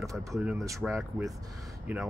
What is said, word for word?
if I put it in this rack with, you know,